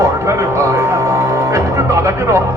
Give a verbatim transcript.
দাদাকে